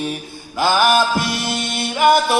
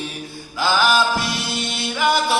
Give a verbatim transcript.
La pira